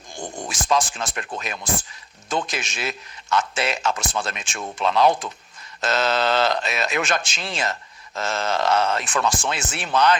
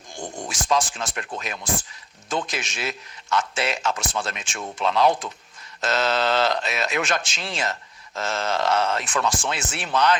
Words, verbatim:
o, o espaço que nós percorremos do Q G até aproximadamente o Planalto, uh, eu já tinha uh, informações e imagens